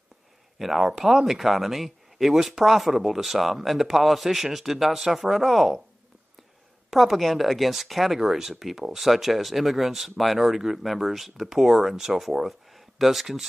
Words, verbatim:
In our palm economy, it was profitable to some, and the politicians did not suffer at all. Propaganda against categories of people, such as immigrants, minority group members, the poor, and so forth, does considerable